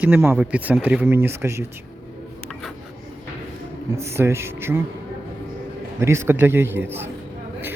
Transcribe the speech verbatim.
Нема в епіцентрі, ви мені скажіть. Це що? Різка для яєць.